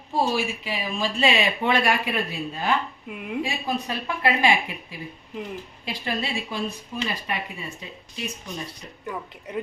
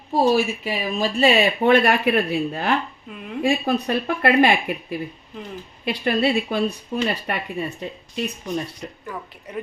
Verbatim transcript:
ಉಪ್ಪು ಇದಕ್ಕೆ ಮೊದಲೇ ಹೋಳಿಗೆ ಹಾಕಿರೋದ್ರಿಂದ ಇದಕ್ಕೊಂದು ಸ್ವಲ್ಪ ಕಡಿಮೆ ಹಾಕಿರ್ತೀವಿ. ಎಷ್ಟೊಂದು ಇದಕ್ಕೊಂದು ಸ್ಪೂನ್ ಅಷ್ಟು ಹಾಕಿದ್ದೀನಿ ಅಷ್ಟೇ, ಟೀ ಸ್ಪೂನ್ ಅಷ್ಟು. ಓಕೆ.